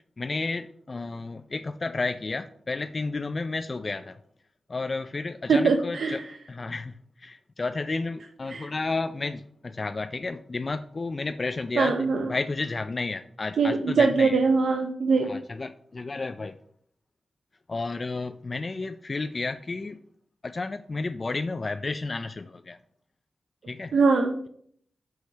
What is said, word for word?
मैंने अ, एक हफ्ता ट्राई किया। पहले तीन दिनों में मैं सो गया था, और फिर अचानक च... हाँ, चौथे दिन अ, थोड़ा मैं जागा, ठीक है, दिमाग को मैंने प्रेशर दिया, हाँ हाँ, भाई तुझे जागना ही है, आज कि आज तो जागना जगे ही है। रहे, हाँ जी। हाँ, जगा जगा रहे भाई। और अ, मैंने ये फील किया कि अचानक मेरी बॉडी में वाइब्रेशन आना शुरू हो गया, ठीक है। हाँ